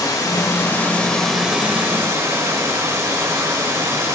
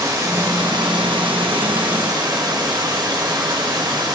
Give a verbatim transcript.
(no speech)